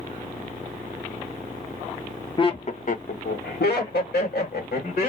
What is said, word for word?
(no speech)